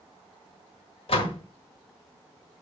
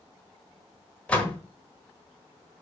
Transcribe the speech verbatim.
(no speech)